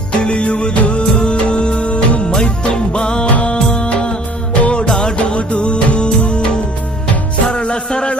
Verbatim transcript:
ತಿಳಿಯುವುದು ಮೈತುಂಬ ಓಡಾಡುವುದು ಸರಳ ಸರಳ